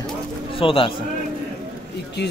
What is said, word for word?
Savdosi ikki yuz